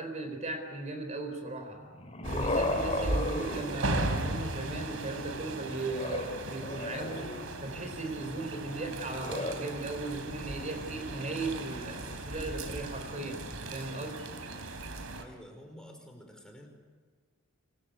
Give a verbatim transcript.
القلب البتاع كان جامد قوي بصراحه. زمان والكلام ده كله بيكون عاوز فتحس ان الزوم اللي بيضحك على بعض جامد قوي وان هي دي نهايه السلالة البشريه حرفيا. فاهم قصدي؟ ايوه هم اصلا مدخلين